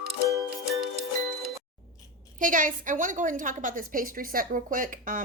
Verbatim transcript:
Hey guys, I want to go ahead and talk about this pastry set real quick. Um,